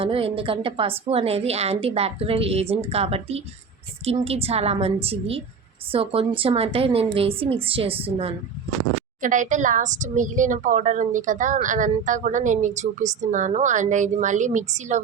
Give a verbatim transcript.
ఎందుకంటే పసుపు అనేది యాంటీ బ్యాక్టీరియల్ ఏజెంట్ కాబట్టి స్కిన్కి చాలా మంచిది. సో కొంచెం అయితే నేను వేసి మిక్స్ చేస్తున్నాను. ఇక్కడైతే లాస్ట్ మిగిలిన పౌడర్ ఉంది కదా, అదంతా కూడా నేను మీకు చూపిస్తున్నాను. అండ్ ఇది మళ్ళీ మిక్సీలో